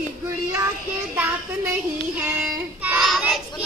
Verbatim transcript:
गुड़िया के दांत नहीं है।